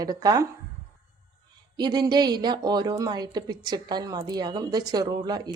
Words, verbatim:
എടുക്കാം. ഇതിൻ്റെ ഇല ഓരോന്നായിട്ട് പിച്ചിട്ടാൽ മതിയാകും. ഇത് ചെറുള്ള